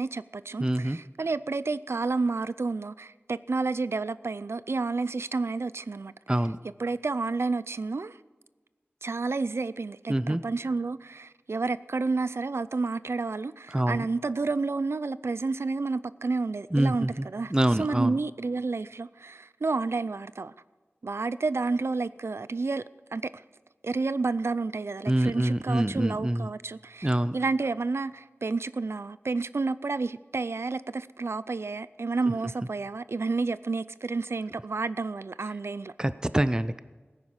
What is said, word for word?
అని చెప్పొచ్చు. హుహు. కానీ ఎప్పుడైతే ఈ కాలం మారుతూ ఉందో, టెక్నాలజీ డెవలప్ అయిందో, ఈ ఆన్‌లైన్ సిస్టమ్ అనేది వచ్చిందనమాట. అవును. ఎప్పుడైతే ఆన్‌లైన్ వచ్చిందో చాలా ఈజీ అయిపోయింది. లైక్ హుహు. ప్రపంచంలో ఎవరెక్కడున్నా సరే వాళ్ళతో మాట్లాడేవాళ్ళు. అండ్ అవును. అంత దూరంలో ఉన్న వాళ్ళ ప్రెజెన్స్ అనేది మన పక్కనే ఉండేది. ఇలా ఉంటది హుహుహు. కదా! సో, అవును. మరి అవును. నీ రియల్ లైఫ్‌లో నువ్వు ఆన్‌లైన్ వాడతావా? వాడితే దాంట్లో లైక్ రియల్ అంటే రియల్ బంధాలుంటాయి గదా! లైక్ హ్మ్. హ్మ్. ఫ్రెండ్‌షిప్ హ్మ్. కావచ్చు, హ్మ్. లవ్ హ్మ్. కావచ్చు. అవును. ఇలాంటివేమన్నా పెంచుకున్నావా? పెంచుకున్నప్పుడు అవి హిట్ అయ్యాయా? లేకపోతే ఫ్లాప్ అయ్యాయా? ఏమైనా మోసపోయావా? ఇవన్నీ జెప్పు నీ ఎక్స్‌పీరియన్స్ ఏంటో వాడడం వల్ల ఆన్‌లైన్‌లో. ఖచ్చితంగా అండి.